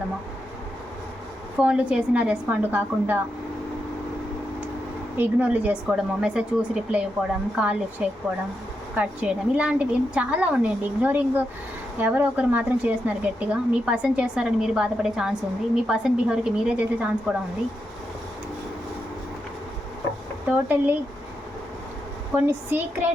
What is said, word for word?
ఫోన్లు చేసినా రెస్పాండ్ కాకుండా ఇగ్నోర్లు చేసుకోవడము, మెసేజ్ చూసి రిప్లై ఇవ్వకపోవడం, కాల్ లిఫ్ట్ చేయకపోవడం, కట్ చేయడం, ఇలాంటివి చాలా ఉన్నాయండి. ఇగ్నోరింగ్ ఎవరో ఒకరు మాత్రం చేస్తున్నారు గట్టిగా. మీ పర్సన్ చేస్తారని మీరు బాధపడే ఛాన్స్ ఉంది. మీ పర్సన్ బిహేవియర్కి మీరే చేసే ఛాన్స్ కూడా ఉంది. టోటల్లీ కొన్ని సీక్రెట్